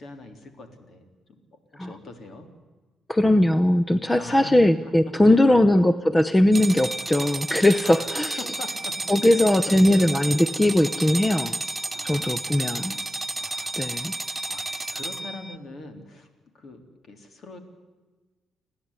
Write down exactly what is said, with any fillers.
때 하나 있을 것 같은데 좀 어 혹시 어떠세요? 그럼요. 또 차 사실 이게 돈 들어오는 것보다 재밌는 게 없죠. 그래서 거기서 재미를 많이 느끼고 있긴 해요, 저도 보면. 네. 아 그렇다라면은 그 이렇게 스스로